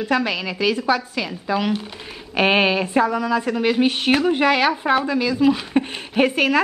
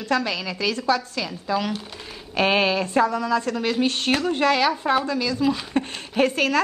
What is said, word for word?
também, né? três mil e quatrocentos. Então, é, se a Lana nascer no mesmo estilo, já é a fralda mesmo recém-nascida.